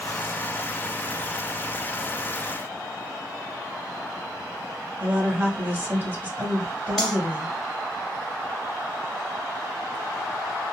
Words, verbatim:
The latter half of this sentence was unbothered.